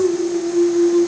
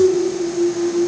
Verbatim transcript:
(no speech)